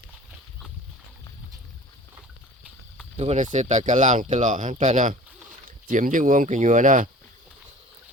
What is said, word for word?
ทุกคนsẽ tại cả làng tọt hăng ta na chiếm chiếc uông cái nhựa na